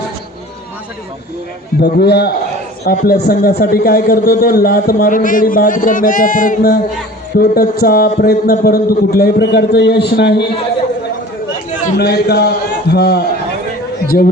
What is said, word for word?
बघूया आपल्या संघासाठी काय करतो तो. लात मारून गडी बाद करण्याचा प्रयत्न, तो टचचा प्रयत्न, परंतु कुठल्याही प्रकारचं यश नाही. पुन्हा एकदा हा जेवढा